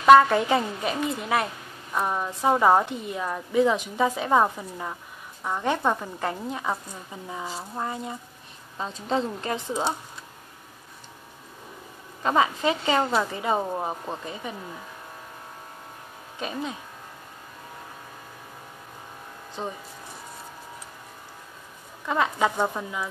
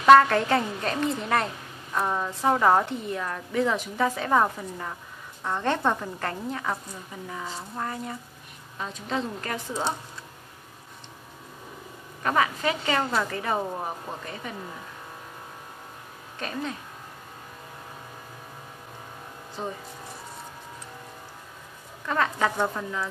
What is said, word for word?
ba cái cành kẽm như thế này. À, sau đó thì à, bây giờ chúng ta sẽ vào phần à, à, ghép vào phần cánh, à, phần à, hoa nha. À, chúng ta dùng keo sữa. Các bạn phết keo vào cái đầu của cái phần kẽm này. Rồi các bạn đặt vào phần